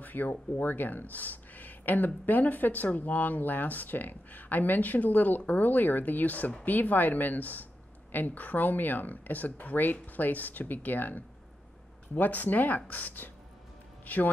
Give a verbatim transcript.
your organs. And the benefits are long-lasting. I mentioned a little earlier the use of B vitamins and chromium is a great place to begin. What's next? Join